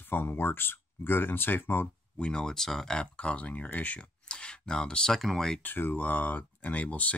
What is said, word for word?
the phone works good in safe mode, we know it's an app causing your issue. Now, the second way to uh, enable safe